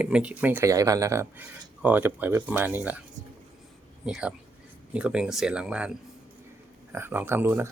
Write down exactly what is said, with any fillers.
ไม่ไม่ขยายพันธุ์แล้วครับก็จะปล่อยไว้ประมาณนี้แหละนี่ครับนี่ก็เป็นเกษตรหลังบ้านลองทำดูนะครับ